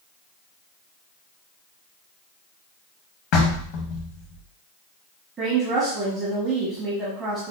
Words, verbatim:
Strange rustlings in the leaves made them cross the